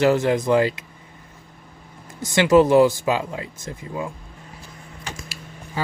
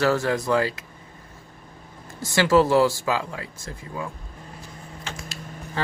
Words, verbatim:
those as like simple little spotlights, if you will.